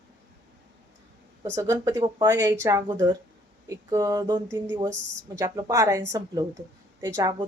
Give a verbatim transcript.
कसं गणपती बाप्पा यायच्या अगोदर एक दोन तीन दिवस म्हणजे आपलं पारायण संपलं होतं त्याच्या अगोदर